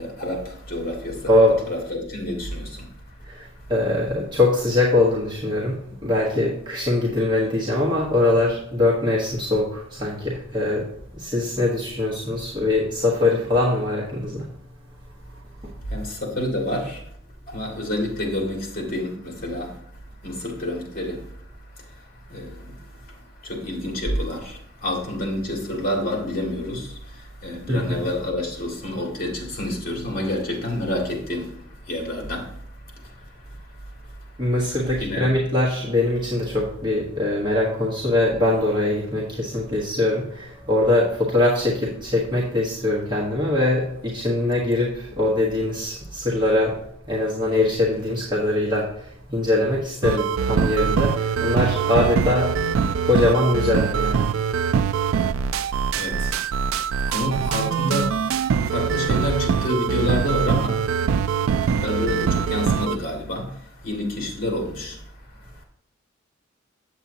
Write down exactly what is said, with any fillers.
Arap coğrafyası, fotoğraflar için ne düşünüyorsun? Ee, çok sıcak olduğunu düşünüyorum. Belki kışın gidilmeli diyeceğim ama oralar dört mevsim soğuk sanki. Ee, siz ne düşünüyorsunuz? Bir safari falan mı var aklınızda? Yani safari de var ama özellikle görmek istediğim mesela Mısır piramitleri. Ee, çok ilginç yapılar. Altında nice sırlar var bilemiyoruz. Ee, bir an evvel araştırılsın, ortaya çıksın istiyoruz ama gerçekten merak ettiğim yerlerden. Mısır'daki Yine. piramitler benim için de çok bir e, merak konusu ve ben de oraya gitmek kesinlikle istiyorum. Orada fotoğraf çekip çekmek de istiyorum kendime ve içine girip o dediğiniz sırlara en azından erişebildiğimiz kadarıyla incelemek isterim tam yerinde. Bunlar adeta kocaman müzeler. Evet. Onun altında farklı şeyler çıktığı videolarda var ama böyle de çok yansımadı galiba. Yeni keşifler olmuş.